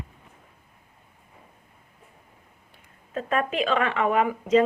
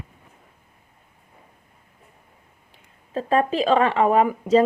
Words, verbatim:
Tetapi orang awam jangan